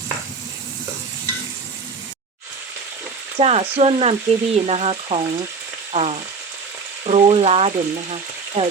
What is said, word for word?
จ้าส่วนน้ำเกวีนะคะของอ่าโรลาเดนนะคะเอ่อ